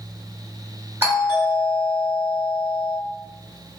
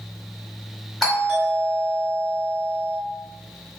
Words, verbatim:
(no speech)